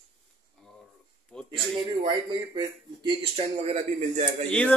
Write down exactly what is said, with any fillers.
और बहुत इसी में भी व्हाइट में भी केक स्टैंड वगैरह भी मिल जाएगा।